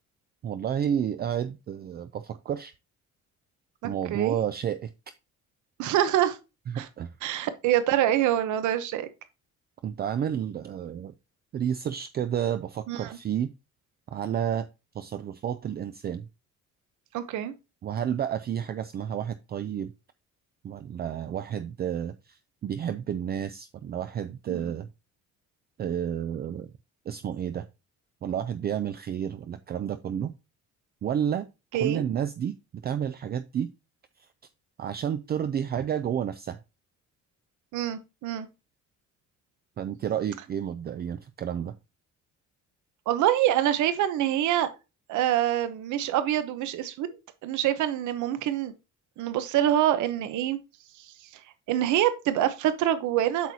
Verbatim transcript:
والله قاعد آه، بفكر في اوكي. موضوع شائك. يا ترى ايه هو الموضوع الشائك؟ كنت عامل ريسيرش كده بفكر مم. فيه على تصرفات الإنسان، اوكي. وهل بقى في حاجة اسمها واحد طيب، ولا واحد آه، بيحب الناس، ولا واحد مم. آه، آه، اسمه ايه ده، ولا واحد بيعمل خير، ولا الكلام ده كله، ولا كل اوكي. الناس دي بتعمل الحاجات دي عشان ترضي حاجة جوه نفسها. مم. مم. فانت رأيك ايه مبدئيا في الكلام ده؟ والله انا شايفة ان هي آه مش ابيض ومش اسود. انا شايفة ان ممكن نبص لها ان ايه، ان هي بتبقى فطرة جوانا.